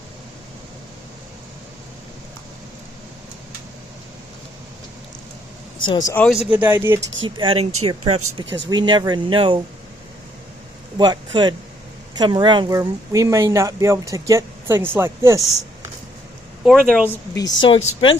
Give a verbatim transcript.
So it's always a good idea to keep adding to your preps, because we never know what could come around where we may not be able to get things like this, or they'll be so expensive